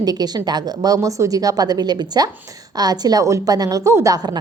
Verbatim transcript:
Indication tag. ഭൗമസൂചിക പദവി ലഭിച്ച ചില ഉൽപ്പന്നങ്ങൾക്ക് ഉദാഹരണം.